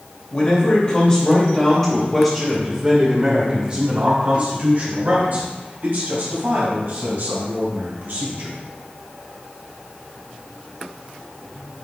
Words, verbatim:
Whenever it comes right down to a question of defending Americanism and our constitutional rights, it's justifiable to set aside ordinary procedure.